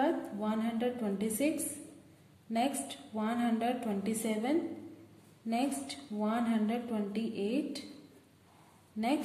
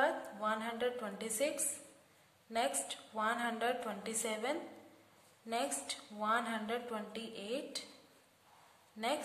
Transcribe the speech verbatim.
one hundred twenty-six, next one hundred twenty-seven, next one hundred twenty-eight, next